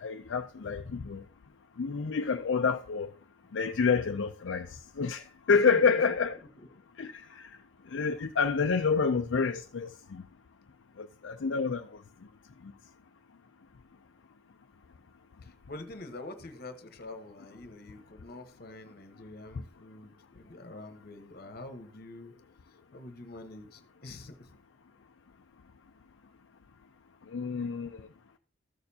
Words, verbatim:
I have to like you know make an order for Nigeria jollof rice. Eh, it, and Nigerian jollof rice was very expensive, but I think that was I was able to eat. But the thing is that what if you had to travel and you know you could not find Nigerian food maybe around where you are? How would you how would you manage? Mm,